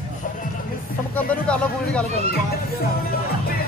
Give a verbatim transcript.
ਸਮਕੰਦਰ ਨੂੰ ਕਰ ਲਓ, ਪੂਰੀ ਗੱਲ ਕਰ ਲਓ।